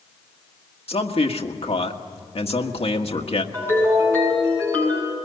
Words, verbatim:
Some fish were caught and some clams were kept.